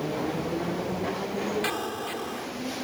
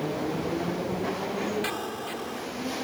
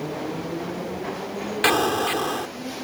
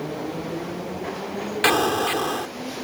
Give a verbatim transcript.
(no speech)